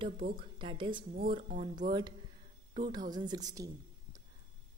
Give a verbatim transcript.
chapter book, that is More Onward two thousand sixteen.